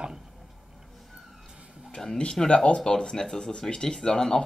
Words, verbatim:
Dann nicht nur der Ausbau des Netzes ist wichtig, sondern auch